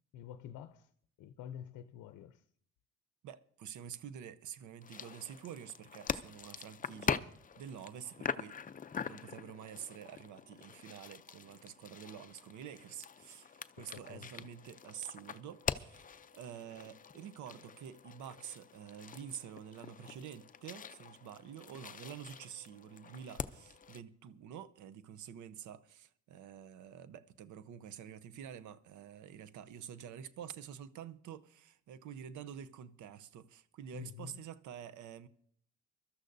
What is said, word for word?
Milwaukee Bucks e i Golden State Warriors. Beh, possiamo escludere sicuramente i Golden State Warriors perché sono una franchigia dell'Ovest, per cui non potrebbero mai essere arrivati in finale con un'altra squadra dell'Ovest come i Lakers. Questo è totalmente assurdo. Eh, ricordo che i Bucks eh, vinsero nell'anno precedente, se non sbaglio, o no, nell'anno successivo, nel duemilaventuno, eh, di conseguenza eh, beh, potrebbero comunque essere arrivati in finale, ma eh, in realtà io so già la risposta e so soltanto, eh, come dire, dando del contesto. Quindi la risposta esatta è, è